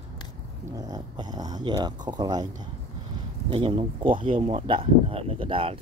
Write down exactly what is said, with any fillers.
ไปหาgiờ có cái này để nhầm nó qua vô một đạn này cái đá